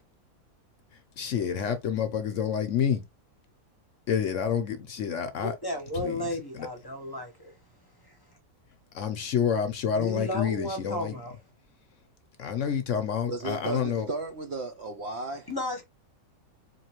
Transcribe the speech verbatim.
Shit, half them motherfuckers don't like me. And, and I don't get shit. I, I that one please. lady, I don't like her. I'm sure. I'm sure I don't you like her either. She don't like. About. I know you talking about. I, I don't know. Start with a, a Y. Not